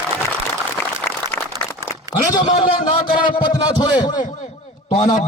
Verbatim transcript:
અને જો મામલે ના કરાર પત ના છોડે તો આના